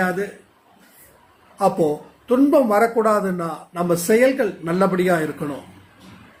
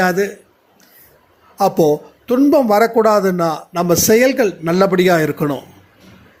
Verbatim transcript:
அது. அப்போது துன்பம் வரக்கூடாதுன்னா நம்ம செயல்கள் நல்லபடியாக இருக்கணும்.